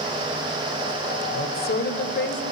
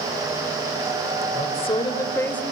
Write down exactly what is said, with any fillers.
That's sort of a crazy